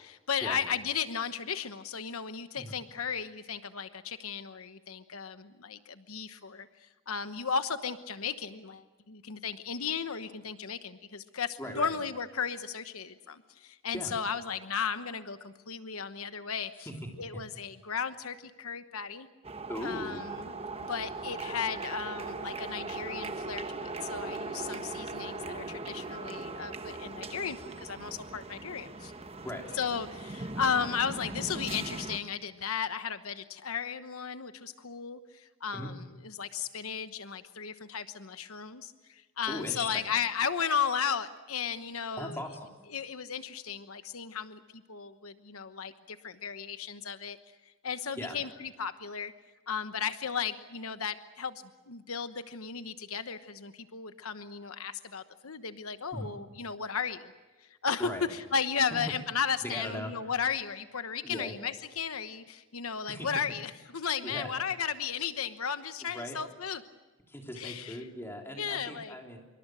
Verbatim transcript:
But I I Yeah. did it non-traditional, so, you know, when you th Mhm. think curry, you think of, like, a chicken or you think, um, like, a beef or, um, you also think Jamaican, like, you can think Indian or you can think Jamaican because that's Right, right. normally where curry is associated from, and so Yeah. I was like, "Nah, I'm gonna go completely on the other way." It was a ground turkey curry patty, um, Ooh. but it had, um, like, a Nigerian flair to it, so I used some seasonings that are traditionally, uh, put in Nigerian food 'cause I'm also part Nigerian. Right. So, um, I was like, "This will be interesting." I did that. I had a vegetarian one, which was cool. Mhm. Um, it was, like, spinach and, like, three different types of mushrooms. Ooh, Um, so, like, interesting. I I went all out and, you know, That's it awesome. it it was interesting, like, seeing how many people would, you know, like different variations of it, and so it Yeah. became pretty popular, um, but I feel like, you know, that helps build the community together 'cause when people would come and, you know, ask about the food, they'd be like, "Oh, Mhm. well, you know, what are you?" Right. Like, "You have a empanada They gotta stand, you know, know. what are you? Are you Puerto Rican? Are Yeah. you Mexican? Are you" you know, like, "What are you?" I'm like, "Man, why Yeah. do I gotta be anything, bro? I'm just trying to Right? sell food." You can just make food, yeah, and I Yeah, think, like I mean